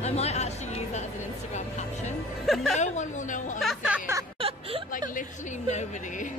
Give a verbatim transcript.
I might actually use that as an Instagram caption. No one will know what I'm saying. Like literally nobody.